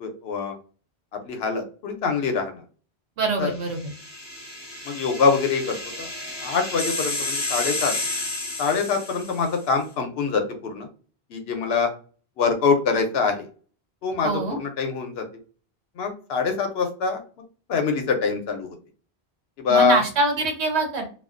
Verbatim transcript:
अ, आपली हालत थोडी चांगली राहणार. तर बरोबर, बरोबर. मग योगा वगैरेही करतो. तर आठ वाजेपर्यंत म्हणजे साडेसात साडेसात पर्यंत माझं काम संपून जाते पूर्ण, की जे मला वर्कआउट करायचं आहे. तो माझं हो. पूर्ण टाईम होऊन जाते. मग साडेसात वाजता मग फॅमिलीचा टाईम चालू होते, की बा मग नाश्ता वगैरे केव्हा करता?